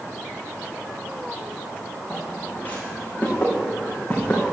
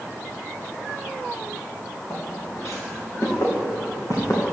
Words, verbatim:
(no speech)